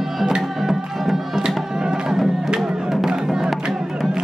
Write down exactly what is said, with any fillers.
(no speech)